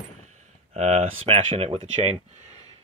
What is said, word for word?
uh, smashing it with the chain.